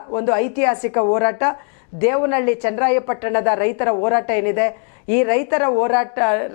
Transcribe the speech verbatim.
ಒಂದು ಐತಿಹಾಸಿಕ ಹೋರಾಟ ದೇವನಹಳ್ಳಿ ಚನ್ನರಾಯಪಟ್ಟಣದ ರೈತರ ಹೋರಾಟ ಏನಿದೆ, ಈ ರೈತರ ಹೋರಾಟ